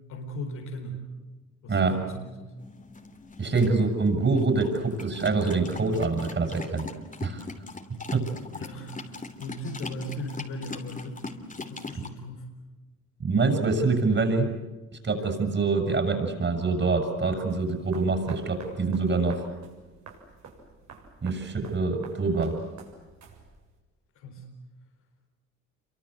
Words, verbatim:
am Code erkennen. Ja. Ich denke, so ein Guru, der guckt sich einfach so den Code an und dann kann das erkennen. Du meinst bei Silicon Valley? Ich glaube, das sind so, die arbeiten nicht mal so dort. Dort sind so die grobe Master. Ich glaube, die sind sogar noch eine Schippe drüber. Krass.